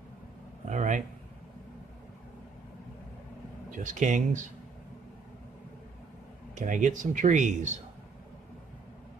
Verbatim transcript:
All right. Just kings. Can I get some trees?